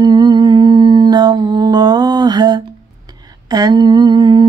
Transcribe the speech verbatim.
أن الله أن